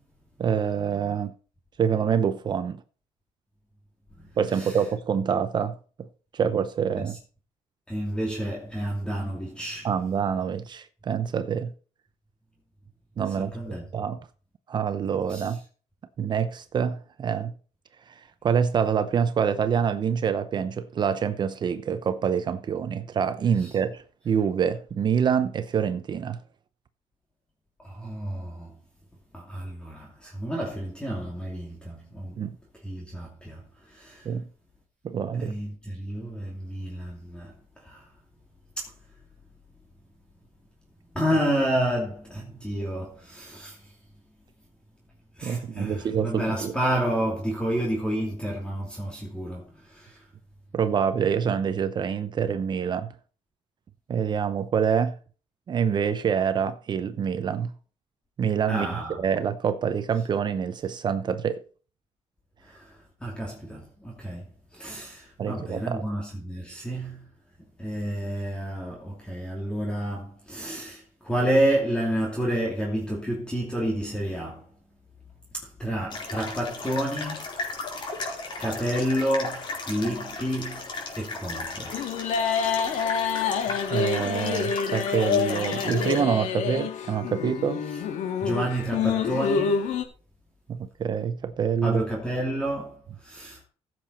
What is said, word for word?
Eh, secondo me Buffon. Forse è un po' troppo scontata. Cioè, Eh forse sì. E invece è Andanovic. Andanovic, pensa te, non me Sorprendente. l'aspettavo. Allora, next è... Qual è stata la prima squadra italiana a vincere la Pien- la Champions League, Coppa dei Campioni, tra Inter, Juve, Milan e Fiorentina? Oh, a- allora, secondo me la Fiorentina non l'ha mai vinta, o Mm, che io sappia. sì, E probabile. Inter, Juve, Milan. Ah, addio. Io sono deciso su Vabbè, la due. sparo, dico io, dico Inter, ma non sono sicuro. Probabile, io sono indeciso tra Inter e Milan. Vediamo qual è. E invece era il Milan. Milan Ah, vince la Coppa dei Campioni nel sessantatré. ah, caspita, ok. Va Parecchio bene, buono a datato. sapersi. Eh, ok, allora, qual è l'allenatore che ha vinto più titoli di Serie A? Tra Trapattoni, Capello, Lippi e Conte. Eh, capello. Il primo non ho capi- non ho capito. Giovanni Trapattoni, Ok, Fabio capello. Capello